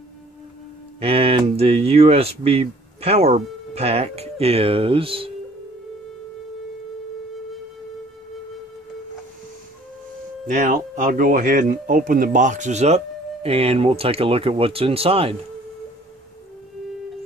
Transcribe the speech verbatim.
And the U S B power pack is now. I'll go ahead and open the boxes up and we'll take a look at what's inside.